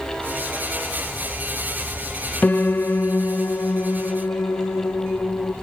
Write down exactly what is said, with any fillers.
(no speech)